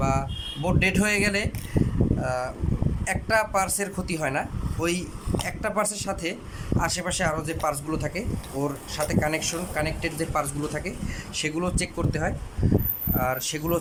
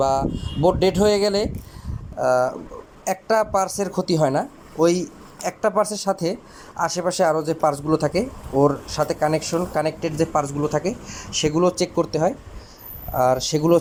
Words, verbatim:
বা boat dead হয়ে গেলে একটা পার্টসের ক্ষতি হয় না, ওই একটা পার্টসের সাথে আশেপাশে আরও যে পার্টসগুলো থাকে ওর সাথে কানেকশন কানেক্টেড যে পার্টসগুলো থাকে সেগুলো চেক করতে হয়, আর সেগুলো